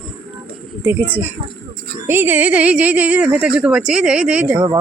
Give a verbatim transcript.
দেখেছি। এই যে এই যে এই যে এই যে ভেতরে ঢুকে পড়ছে, এই যে এই যে এই যে